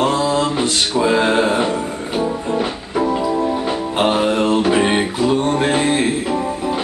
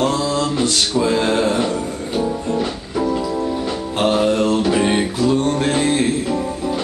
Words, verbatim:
On the square, I'll be gloomy